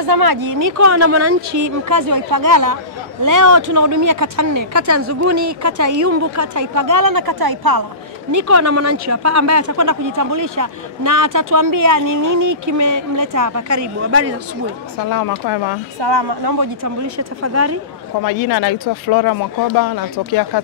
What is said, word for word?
Watazamaji, niko na mwananchi mkazi wa Ipagala. Leo tunahudumia kata nne, kata ya Nzuguni, kata ya Iyumbu, kata ya Ipagala na kata ya Ipala. Niko na mwananchi hapa ambaye atakwenda kujitambulisha na atatuambia ni nini kimemleta hapa. Karibu, habari za asubuhi. Salama, kwema. Salama. Naomba ujitambulishe tafadhali. Kwa majina naitwa Flora Mwakoba, natokea kata